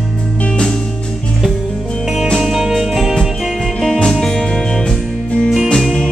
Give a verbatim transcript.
(no speech)